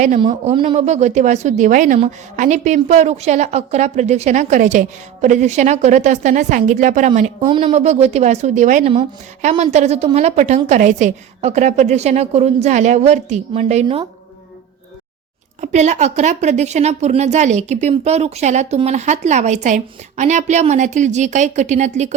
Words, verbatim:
नमः, ओम नमो भगवते वासुदेवाय नमः आणि पिंपळ वृक्षाला अकरा प्रदक्षिणा करायच्या आहे। प्रदक्षिणा करत असताना सांगितल्याप्रमाणे ओम नमो भगवते वासुदेवाय नमः ह्या मंत्राचं तुम्हाला पठण करायचं आहे। अकरा प्रदक्षिणा करून झाल्यावरती मंडळींनो आपल्याला अकरा प्रदक्षिणा पूर्ण झाले की पिंपळ वृक्षाला तुम्हाला हात लावायचा आहे आणि आपल्या मनातील जी काही कठीणातली